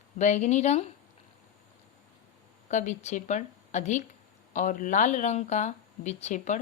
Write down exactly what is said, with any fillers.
बैंगनी रंग का विक्षेपण अधिक और लाल रंग का विक्षेपण